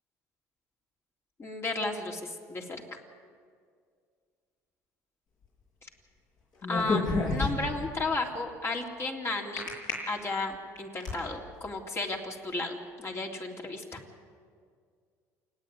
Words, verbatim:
Ver las luces de cerca. No te Ah, puedo Nombra un trabajo al que Nani haya intentado, como que se haya postulado, haya hecho entrevista.